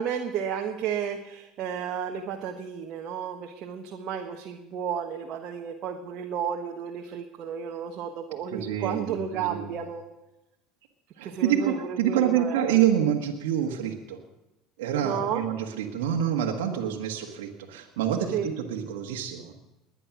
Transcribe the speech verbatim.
Anche eh, le patatine, no? Perché non sono mai così buone le patatine, poi pure l'olio dove le friggono, io non lo so dopo ogni quanto lo Così, così. cambiano, perché Ti secondo me dico, pure ti dico la quello verità, è... io non mangio più fritto. È raro che io mangio No? fritto. No, no, ma da tanto l'ho smesso il fritto. Ma guarda che il fritto è Sì. pericolosissimo.